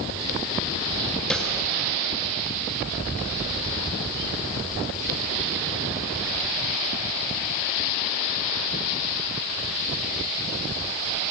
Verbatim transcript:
(no speech)